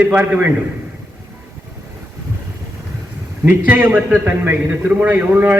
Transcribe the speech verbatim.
பார்க்க வேண்டும். நிச்சயமற்ற தன்மை, இந்த திருமணம் எவ்வளவு நாள்